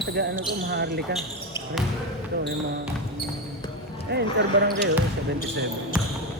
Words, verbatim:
Taga ano to, Maharlika. Ito, may mga... Eh, interbarangay oh, seventy-seven.